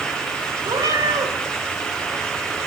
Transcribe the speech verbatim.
(no speech)